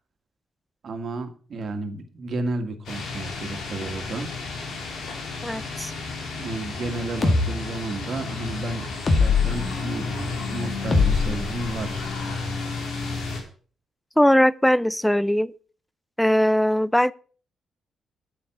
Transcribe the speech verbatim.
Ama yani b- genel bir konuşmak gerek tabii burada. Evet. Yani genele baktığım zaman da hani ben şahsen bir nostalji sevgim var. Son olarak ben de söyleyeyim. Ee, ben